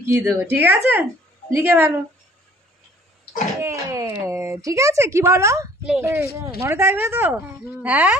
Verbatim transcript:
কি দেবো ঠিক আছে লিখে ফেলো ঠিক আছে কি বলো মনে থাকবে তো হ্যাঁ